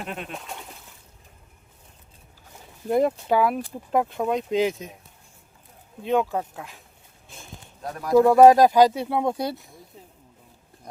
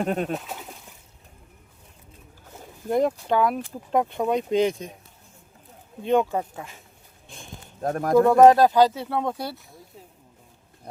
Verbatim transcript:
যাই হোক, টান টুকটাক সবাই পেয়েছে। জিও কাকা। তো দাদা এটা সাঁত্রিশ নম্বর সিট।